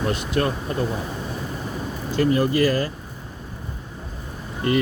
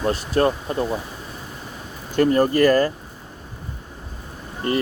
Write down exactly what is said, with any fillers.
멋있죠? 파도가. 지금 여기에